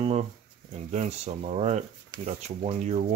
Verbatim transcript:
and then some. All right, you got your one year warranty.